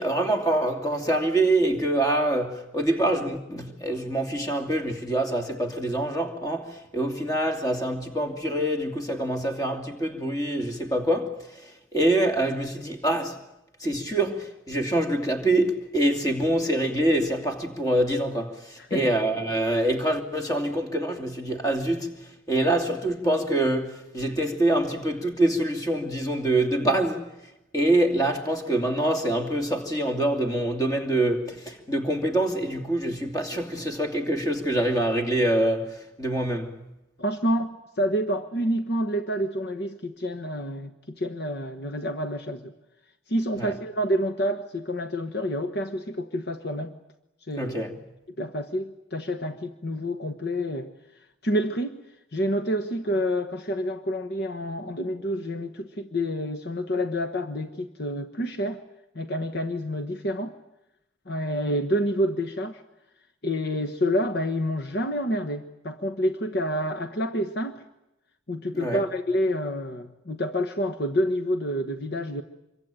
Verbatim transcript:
Vraiment, quand, quand c'est arrivé et que ah, euh, au départ, je, m- je m'en fichais un peu, je me suis dit, ah, ça c'est pas très dérangeant, hein. Et au final, ça s'est un petit peu empiré, du coup, ça commence à faire un petit peu de bruit, je sais pas quoi. Et euh, je me suis dit, ah, c'est sûr, je change le clapet et c'est bon, c'est réglé et c'est reparti pour euh, dix ans, quoi. Et, euh, et quand je me suis rendu compte que non, je me suis dit, ah zut. Et là, surtout, je pense que j'ai testé un petit peu toutes les solutions, disons, de, de base. Et là, je pense que maintenant, c'est un peu sorti en dehors de mon domaine de, de compétences. Et du coup, je suis pas sûr que ce soit quelque chose que j'arrive à régler euh, de moi-même. Franchement, ça dépend uniquement de l'état des tournevis qui tiennent, euh, qui tiennent la- le réservoir de la chasse d'eau. S'ils sont Ouais. facilement démontables, c'est comme l'interrupteur, il n'y a aucun souci pour que tu le fasses toi-même. C'est Ok. hyper facile. Tu achètes un kit nouveau, complet, et tu mets le prix. J'ai noté aussi que quand je suis arrivé en Colombie en, en deux mille douze, j'ai mis tout de suite des, sur nos toilettes de l'appart des kits euh, plus chers, avec un mécanisme différent, et deux niveaux de décharge. Et ceux-là, ben, ils m'ont jamais emmerdé. Par contre, les trucs à, à clapper simple, où tu peux pas Ouais. régler, euh, où t'as pas le choix entre deux niveaux de, de vidage de